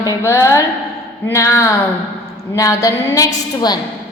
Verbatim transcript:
Countable noun. Now the next one.